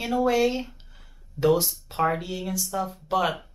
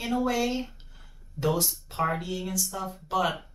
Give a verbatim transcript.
in a way, those partying and stuff, but